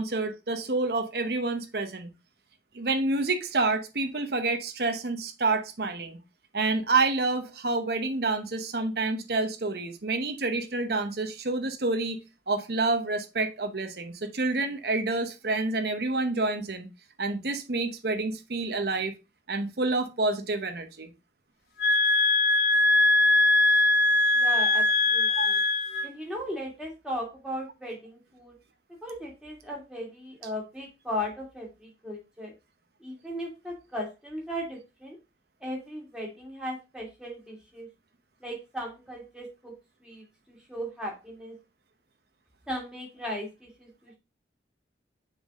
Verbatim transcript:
concert, the soul of everyone's present. When music starts, people forget stress and start smiling. And I love how wedding dances sometimes tell stories. Many traditional dances show the story of love, respect, or blessing. So children, elders, friends, and everyone joins in, and this makes weddings feel alive and full of positive energy. Yeah, absolutely. And you know, let us talk about wedding food because it is a very uh, big part of every culture. Even if the customs are different, every wedding has special dishes. Like some cultures cook sweets to show happiness, some make rice dishes to